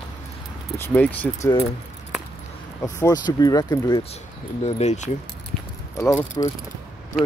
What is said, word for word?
which makes it uh, a force to be reckoned with in the nature. A lot of pers